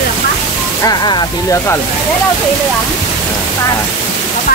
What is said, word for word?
เหลืองปะอ่าอ่าสีเหลืองก่อนแล้วเราสีเหลืองปลา